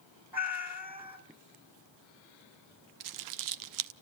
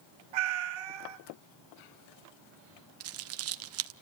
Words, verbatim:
(no speech)